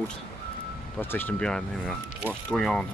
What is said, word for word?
Bus station behind. Here we are. What's going on?